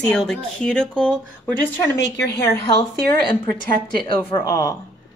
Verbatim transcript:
Seal the cuticle. We're just trying to make your hair healthier and protect it overall.